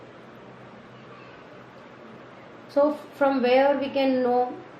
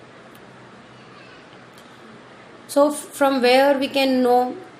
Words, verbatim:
So from where we can know